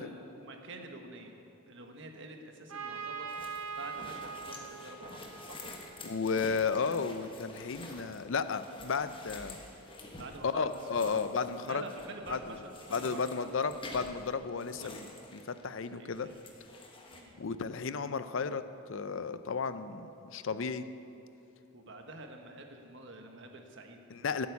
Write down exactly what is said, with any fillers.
ومكان الاغنيه. الاغنيه اتقالت اساسا يعتبر بعد مشهد و اه وتلحين لا بعد اه اه اه بعد ما خرج، بعد بعد بعد ما اتضرب بعد ما اتضرب وهو لسه بي- بيفتح عينه كده. وتلحين عمر خيرت آه، طبعا مش طبيعي. وبعدها لما قابل لما قابل سعيد النقله